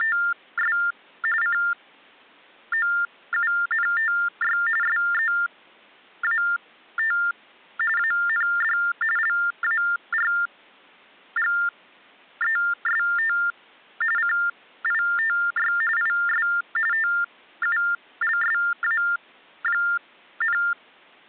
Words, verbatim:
(no speech)